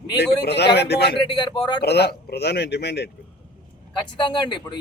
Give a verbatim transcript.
మీ గురించి జగన్మోహన్ రెడ్డి గారి పోరాటం ప్రధానమైన డిమాండ్ ఏంటి? ఖచ్చితంగా అండి ఇప్పుడు